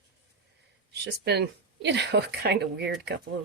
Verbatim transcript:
It's just been, you know, kind of weird couple of